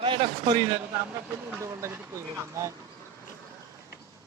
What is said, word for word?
এটা করি না, আমরা কোনো উল্টো পাল্টা কিছু করি না।